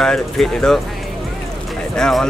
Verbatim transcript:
I picked it up. Like, down,